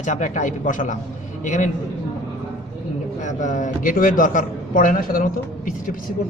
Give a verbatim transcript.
আচ্ছা আমরা একটা আইপি বসালাম, এখানে গেটওয়ের দরকার পড়ে না সাধারণত, পিসি টু পিসি করতে